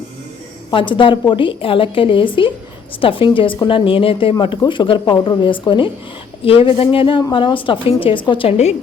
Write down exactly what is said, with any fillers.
పంచదార పొడి, యాలక్కాయలు వేసి స్టఫింగ్ చేసుకున్న. నేనైతే మటుకు షుగర్ పౌడర్ వేసుకొని ఏ విధంగా మనం స్టఫింగ్ చేసుకోవచ్చండి.